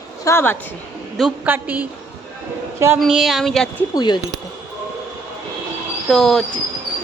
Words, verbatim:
সব আছে, ধূপকাঠি সব নিয়ে আমি যাচ্ছি পুজো দিতে। তো